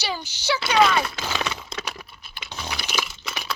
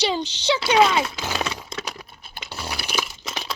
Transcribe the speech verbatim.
Jim, shut your eyes!